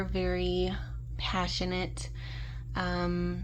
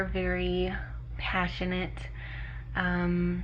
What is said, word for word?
very passionate. Um,